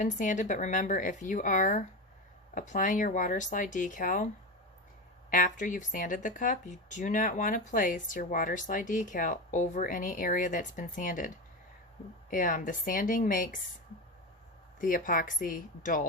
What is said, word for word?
been sanded, but remember, if you are applying your water slide decal after you've sanded the cup, you do not want to place your water slide decal over any area that's been sanded. Um, the sanding makes the epoxy dull.